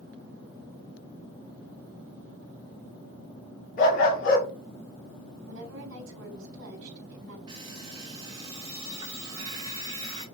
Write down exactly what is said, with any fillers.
Whenever a knight's word was pledged, it mattered.